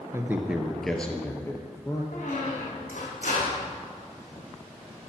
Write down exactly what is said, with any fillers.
I think they were guessing at it.